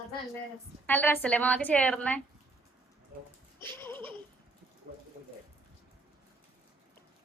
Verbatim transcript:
നല്ല രസല്ലേ മാക്ക് ചേർന്ന്?